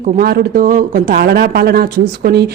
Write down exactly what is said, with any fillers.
కుమారుడితో కొంత ఆలనా పాలన చూసుకొని